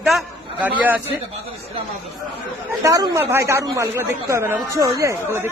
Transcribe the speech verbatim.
দাঁড়িয়ে আছে। দারুণ মাল ভাই, দারুণ মাল, এগুলো দেখতে হবে না বুঝছো, ওই যে এগুলো